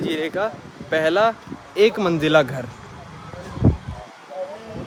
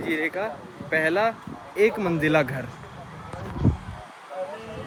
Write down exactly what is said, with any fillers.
जीरे का पहला एक मंजिला घर।